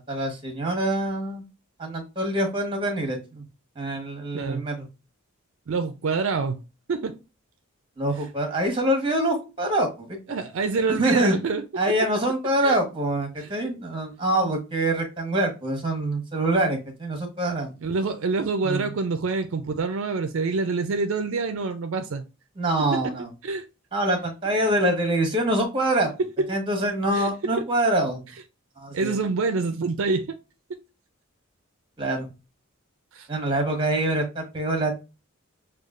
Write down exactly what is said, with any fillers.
hasta las señoras andan todo el día jugando Candy Crush en el, el, claro. el metro. Los ojos cuadrados. Los ojos cuadrados. Ahí se le olvidó los ojos cuadrados, ¿sí? Ahí se le olvidó. Ahí ya no son cuadrados, pues, ¿cachai? No, no, porque es rectangular, pues son celulares, ¿cachai? No son cuadrados. El ojo, el ojo cuadrado mm. cuando juega en el computador no, pero se ve la teleserie todo el día y no, no pasa. No, no. No, las pantallas de la televisión no son cuadradas, ¿cachai? Entonces no, no es cuadrado. No, sí. Esas son buenas, esas pantallas. Claro. Bueno, la época de ahí era estar pegado la